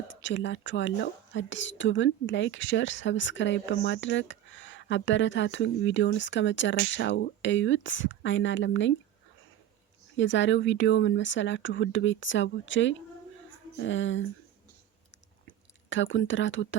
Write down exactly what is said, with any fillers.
ትችላችኋለሁ። አዲስ ዩቲዩብን ላይክ፣ ሼር፣ ሰብስክራይብ በማድረግ አበረታቱኝ። ቪዲዮውን እስከ መጨረሻው እዩት። አይን አለም ነኝ። የዛሬው ቪዲዮ ምን መሰላችሁ ውድ ቤተሰቦቼ ከኮንትራት